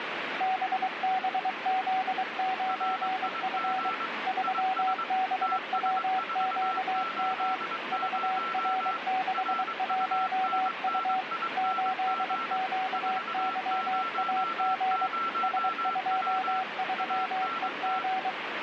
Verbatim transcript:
(no speech)